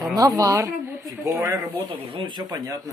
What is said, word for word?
Это навар. Фиговая работа, должно быть все понятно.